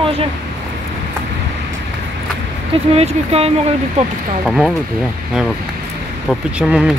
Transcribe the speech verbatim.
Može. Kad smo već kod kave, mogli bi popiti kavu. Pa mogli bi, ja, evo ga. Popit ćemo mi.